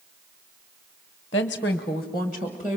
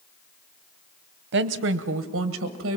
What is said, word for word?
Then sprinkle with one chopped clove